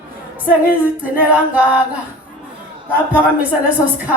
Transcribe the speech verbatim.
Sengizigcinela ngaka ngaphakamisa leso sikhathi.